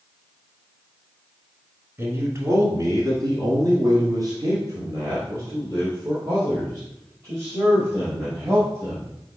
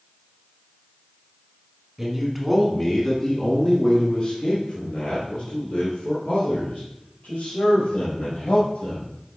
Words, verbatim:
And you told me that the only way to escape from that was to live for others, to serve them and help them.